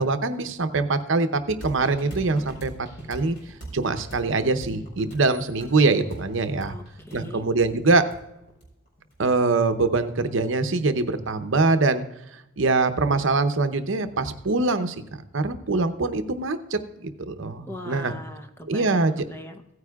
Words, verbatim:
Bahkan bisa sampai empat kali, tapi kemarin itu yang sampai empat kali cuma sekali aja sih, itu dalam seminggu ya hitungannya ya. Nah Oke. kemudian juga, eee, beban kerjanya sih jadi bertambah dan ya permasalahan selanjutnya ya pas pulang sih Kak, karena pulang pun itu macet gitu loh. Nah Wah, iya kebayang ja kebayang.